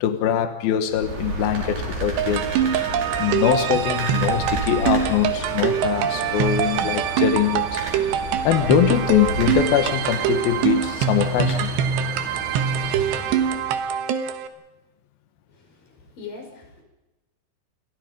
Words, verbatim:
to wrap yourself in blankets without guilt. No sweating, no sticky afternoons, no hands rolling like jelly notes. And don't you think winter fashion completely beats summer fashion? Yes,